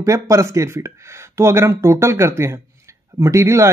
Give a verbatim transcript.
रुपये पर square feet. तो अगर हम टोटल करते हैं मटेरियल